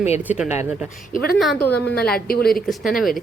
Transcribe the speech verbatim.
മേടിച്ചിട്ടുണ്ടായിരുന്നു കേട്ടോ. ഇവിടെ നിന്നാണ് തോന്നുന്നു നല്ല അടിപൊളി ഒരു കൃഷ്ണനെ മേടിച്ചു.